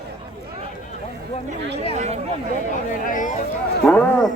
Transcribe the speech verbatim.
เลิก